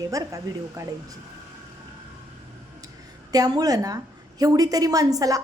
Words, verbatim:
बरं का व्हिडिओ काढायची. त्यामुळं ना एवढी तरी माणसाला